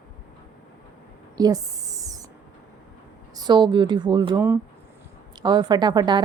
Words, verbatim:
Yes, so beautiful room. હવે ફટાફટ આ